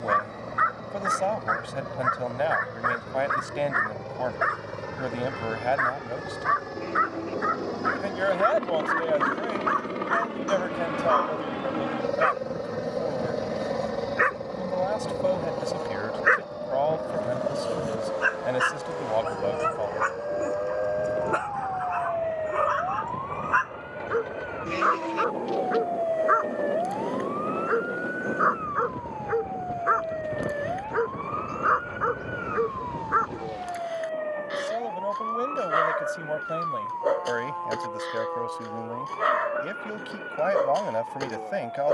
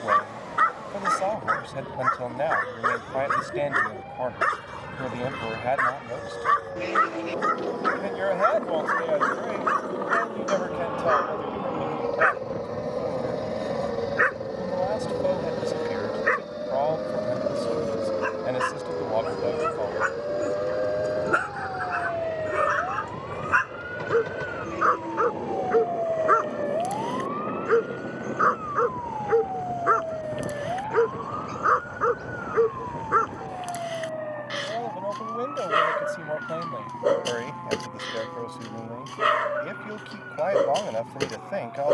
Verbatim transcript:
way, for the Sawhorse had until now remained quietly standing in the corner, where the Emperor had not noticed it. Even your head won't stay on straight, and you never can tell whether you are looking backwards or forwards. When the last foe had disappeared, Tip crawled from under the sofas and assisted the Wogglebug to follow. Window where they could see more plainly. Hurry, answered the Scarecrow soothingly. If you'll keep quiet long enough for me to think, I'll